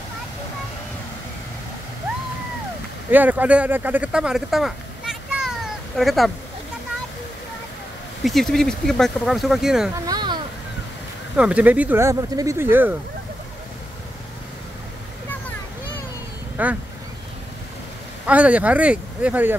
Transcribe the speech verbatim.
Iya, ada ada ada, ada ketam, ada ketam, Mak. Tak ada. Ada ketam. Pici, pici, pici, pici, kamu suka kira. Mana? Oh, macam baby tu lah, macam baby tu je. Hah? Ah, saja Farid, saja Farid.